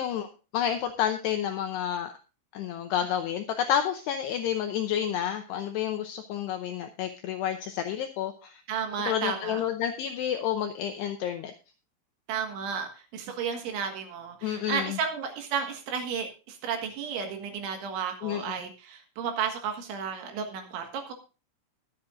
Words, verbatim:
Yung mga importante na mga ano, gagawin. Pagkatapos niyan, eh, di mag-enjoy na kung ano ba yung gusto kong gawin na like reward sa sarili ko, Tama, katulad ng tama. panonood ng T V o mag-i-internet. Tama, gusto ko yang sinabi mo. Ah, Mm. isang isang istrahe estratehiya din na ginagawa ko Mm. ay pumapasok ako sa loob ng kwarto ko